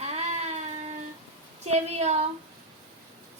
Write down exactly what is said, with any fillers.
ചെവിയോ?